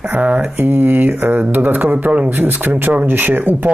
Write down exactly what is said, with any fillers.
I dodatkowy problem, z którym trzeba będzie się uporać,